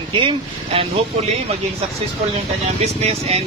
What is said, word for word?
team, and hopefully maging successful yung kanyang business and